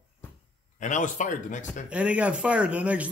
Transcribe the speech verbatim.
And I was fired the next day. And he got fired the next day.